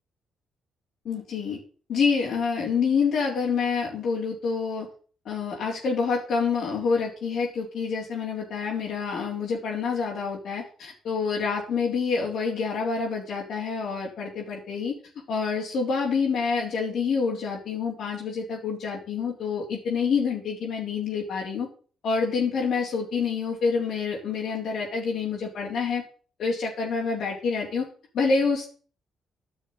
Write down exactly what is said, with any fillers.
जी। जी अ, नींद अगर मैं बोलूँ तो अ, आजकल बहुत कम हो रखी है क्योंकि जैसे मैंने बताया मेरा अ, मुझे पढ़ना ज़्यादा होता है, तो रात में भी वही ग्यारह बारह बज जाता है और पढ़ते-पढ़ते ही और सुबह भी मैं जल्दी ही उठ जाती हूँ, पाँच बजे तक उठ जाती हूँ, तो इतने ही घंटे की मैं नींद ले पा रही हूँ और दिन भर मैं सोती नहीं हूँ, फिर मेर मेरे अंदर रहता है कि नहीं मुझे पढ़ना है, तो इस चक्कर में मैं बैठी रहती हूँ। भले ही उस